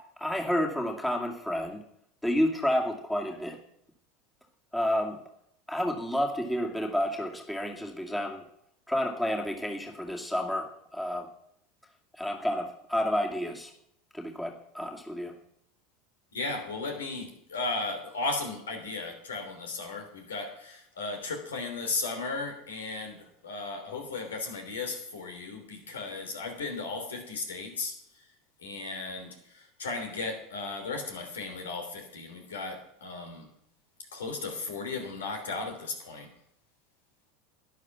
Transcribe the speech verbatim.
I heard from a common friend that you've traveled quite a bit. Um, I would love to hear a bit about your experiences because I'm trying to plan a vacation for this summer, uh, and I'm kind of out of ideas, to be quite honest with you. Yeah, well, let me, uh, awesome idea, traveling this summer. We've got a trip planned this summer, and uh, hopefully I've got some ideas for you because I've been to all fifty states and trying to get uh, the rest of my family to all fifty, and we've got um, close to forty of them knocked out at this point.